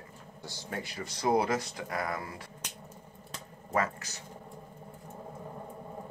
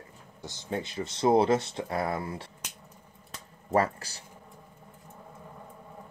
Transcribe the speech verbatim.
this mixture of sawdust and wax.